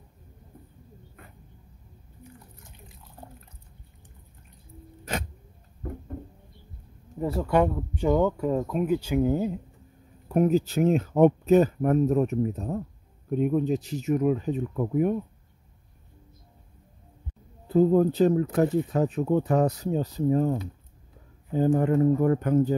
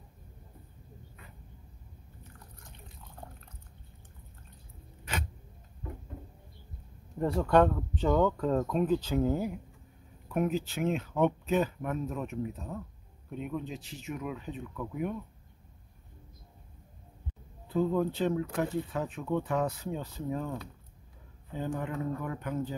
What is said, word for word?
그래서 가급적 그 공기층이 공기층이 없게 만들어 줍니다. 그리고 이제 지주를 해줄 거고요. 두 번째 물까지 다 주고 다 스며쓰면 마르는 걸 방지